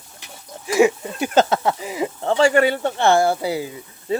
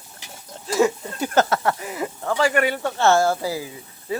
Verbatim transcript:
Apay ko rin ito ka, ate.